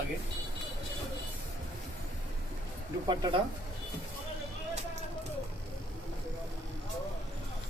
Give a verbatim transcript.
আগে দুপাট্টাটা